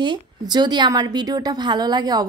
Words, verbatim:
যদি আমার ভিডিওটা ভালো লাগে